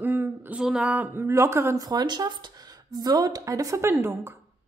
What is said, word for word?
so einer lockeren Freundschaft wird eine Verbindung.